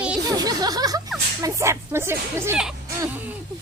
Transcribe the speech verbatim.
มันแซ่บมันแซ่บมันแซ่บ